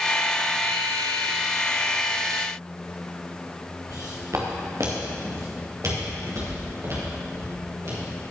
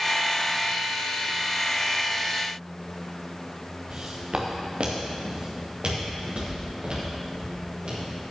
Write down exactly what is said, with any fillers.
(no speech)